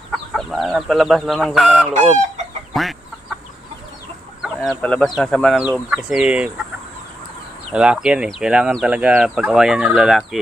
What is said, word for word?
Sama, palabas lang ng sama ng loob. Uh, palabas ng sama ng loob kasi lalaki yan eh. Kailangan talaga pag-awayan yung lalaki.